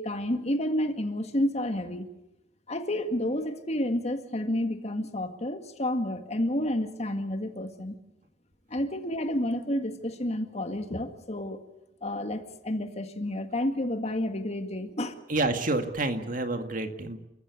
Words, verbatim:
kind even when emotions are heavy. I feel those experiences helped me become softer, stronger, and more understanding as a person. And I think we had a wonderful discussion on college love. So uh, let's end the session here. Thank you. Bye bye. Have a great day. Yeah, sure. Thank you. Have a great day.